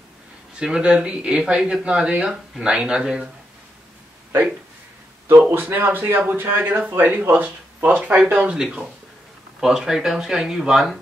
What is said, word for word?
Similarly ए five कितना आ जाएगा, nine आ जाएगा, राइट। तो उसने हमसे क्या पूछा है, कहता पहली फर्स्ट फर्स्ट फाइव टर्म्स लिखो। फर्स्ट फाइव टर्म्स क्या आएंगी, वन